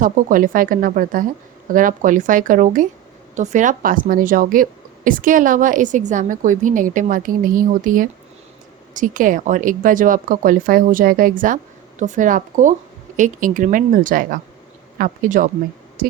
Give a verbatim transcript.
तो आपको क्वालिफ़ाई करना पड़ता है। अगर आप क्वालिफ़ाई करोगे तो फिर आप पास माने जाओगे। इसके अलावा इस एग्ज़ाम में कोई भी नेगेटिव मार्किंग नहीं होती है, ठीक है। और एक बार जब आपका क्वालिफ़ाई हो जाएगा एग्ज़ाम तो फिर आपको एक इंक्रीमेंट मिल जाएगा आपके जॉब में, ठीक।